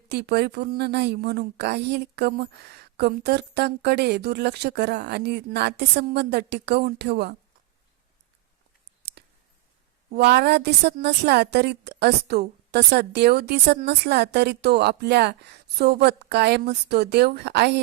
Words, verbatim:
ती परिपूर्ण नाही म्हणून काही कम कमतरतांकडे दुर्लक्ष करा आणि नातेसंबंध टिकवून ठेवा. वारा दिसत नसला तरी असतो, तसा देव दिसत नसला तरी तो आपल्या सोबत कायम असतो. देव आहे